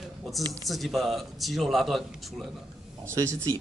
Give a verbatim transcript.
我自自己把肌肉拉断出来的。所以是自己